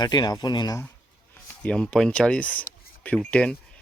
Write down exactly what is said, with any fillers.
साठी ना आपण आहे ना एम पंचेचाळीस फ्युटेन